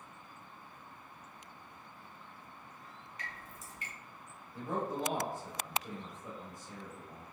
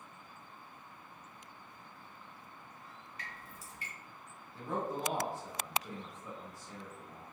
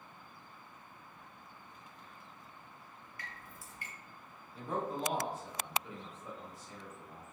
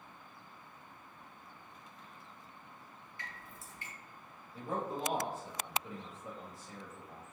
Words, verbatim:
They broke the law, so I'm putting a foot on the center of the line.